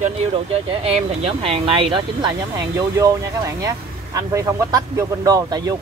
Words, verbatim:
Trên yêu đồ chơi trẻ em thì nhóm hàng này đó chính là nhóm hàng Yoyo nha các bạn nhé. Anh Phi không có tách vô Kondo tại vô